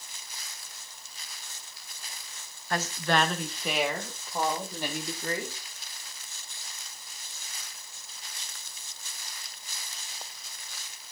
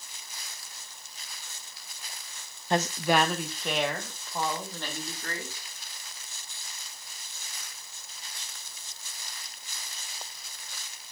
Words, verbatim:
Has Vanity Fair palled in any degree?